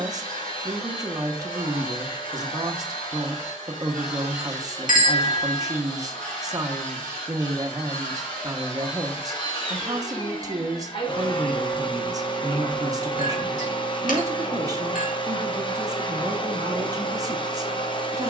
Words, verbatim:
First, moving to life to the reader is a vast, broad, but overgrown house looking out upon trees, sighing, wringing their hands, bowing their heads, and casting their tears upon the window panes in monotonous depressions. Mortification over the victors of noble knowledge and pursuits, but a